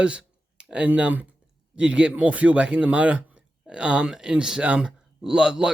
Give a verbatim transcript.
and um, you'd get more fuel back in the motor. Um, and it's um, like, like